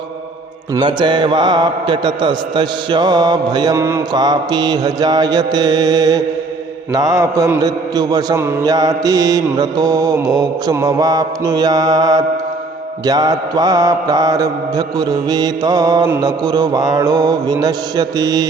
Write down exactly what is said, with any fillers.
न चैवाप्यततस्तस्य भयं क्वापीह जायते नापमृत्युवशं याति मृतो मोक्षमवाप्नुयात् ज्ञात्वा प्रारभ्य कुर्वीत न कुर्वाणो विनश्यति।